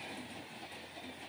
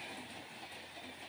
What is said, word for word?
(no speech)